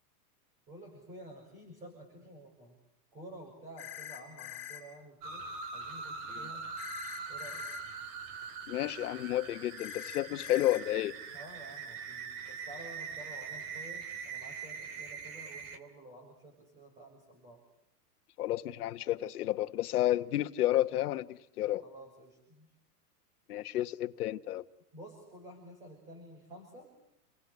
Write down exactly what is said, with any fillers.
بقول لك يا اخويا، انا في مسابقه كده كوره وبتاع كده عامه عن الكوره يعني وكده، عايزين نخش فيها. ايه رايك؟ ماشي يا عم، موافق جدا. بس فيها فلوس حلوة ولا ايه؟ اه يا عم اكيد، بس تعالى بقى نتدرب عليها شويه. انا معايا شويه اسئله كده، وانت برضه لو عندك شويه اسئله تعالى نسال بعض. خلاص ماشي، انا عندي شوية أسئلة برضه، بس هديني اختيارات ها وانا اديك اختيارات. خلاص قشطه ماشي. ماشي، يس- ابدأ انت. بص، كل واحد هيسال التاني خمسه،